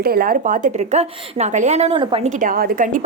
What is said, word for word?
எல்லாரும் பார்த்துட்டு இருக்க, நான் கல்யாணம்னு ஒன்று பண்ணிக்கிட்டா அது கண்டிப்பாக